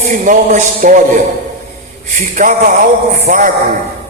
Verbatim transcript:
final na história. Ficava algo vago.